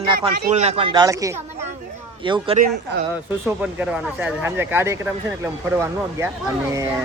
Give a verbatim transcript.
નાખવાનું ફૂલ નાખવાનું ડાળખી એવું કરીને સુશોભન કરવાનું છે. આજે સાંજે કાર્યક્રમ છે ને એટલે હું ફરવા ન ગયા અને